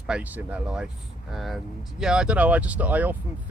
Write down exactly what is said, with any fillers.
space in their life. And yeah, I don't know, I just I often